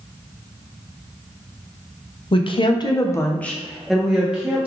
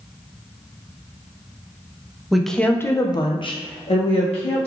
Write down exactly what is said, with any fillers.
We camped in a bunch, and we have camped